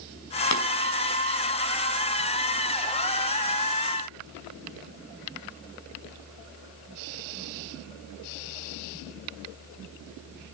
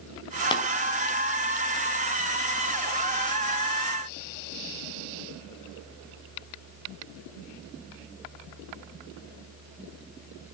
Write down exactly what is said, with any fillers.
(no speech)